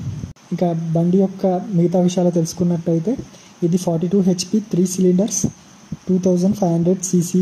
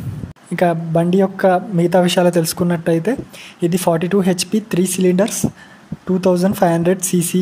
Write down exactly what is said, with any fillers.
ఇక బండి యొక్క మిగతా విషయాలు తెలుసుకున్నట్టయితే ఇది forty two HP three cylinders two thousand five hundred CC